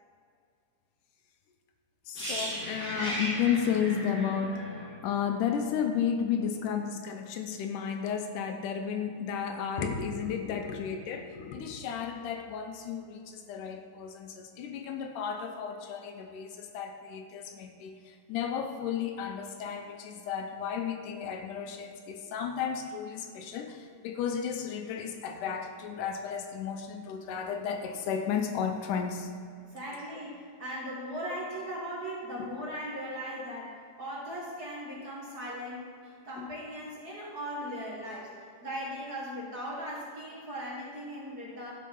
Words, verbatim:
So, uh, you can say is about uh, there is a way to be described these connections remind us that there when there are isn't it that created it is shared that once you reaches the right persons it become the part of our journey the basis that creators may be never fully understand which is that why we think admiration is sometimes truly special because it is rooted is a gratitude as well as emotional truth rather than excitements or trends. Exactly. And the more I think about it, the more I realize that authors can become silent companions in our li- lives, guiding us without asking for anything in return.